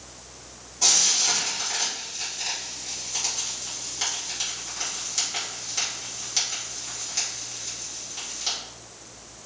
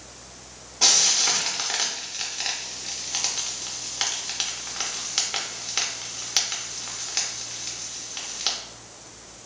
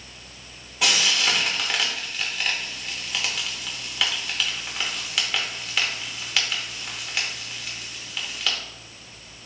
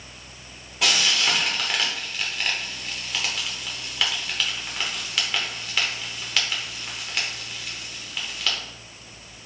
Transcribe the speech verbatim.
(no speech)